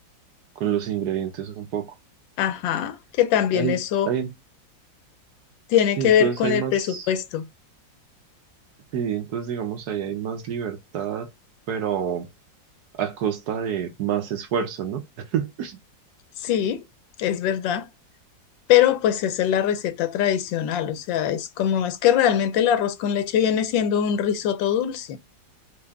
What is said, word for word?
con los ingredientes un poco. Ajá, que también Hay, eso hay, tiene sí, que ver entonces con hay el más, presupuesto. sí, entonces digamos ahí hay más libertad, pero a costa de más esfuerzo, ¿no? Sí, es verdad. Pero pues esa es la receta tradicional, o sea, es como, es que realmente el arroz con leche viene siendo un risotto dulce.